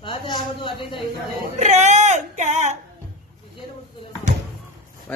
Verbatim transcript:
Roca.